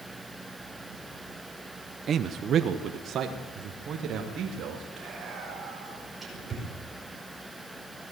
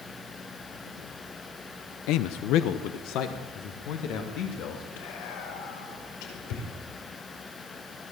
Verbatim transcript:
Amos wriggled with excitement as he pointed out details